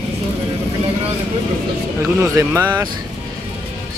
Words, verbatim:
Algunos de más.